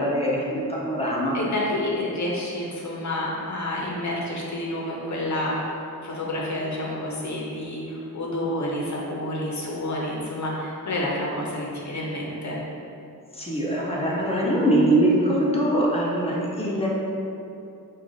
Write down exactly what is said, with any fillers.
E da lì riesci insomma a immergerti di nuovo in quella fotografia, diciamo così, di odori, sapori, suoni, insomma, qual è la prima cosa che ti viene in mente? Sì, uhm, guarda, allora io mi mi ricordo allora il